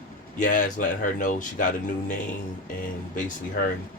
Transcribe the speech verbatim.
Yaz letting her know she got a new name, and basically her and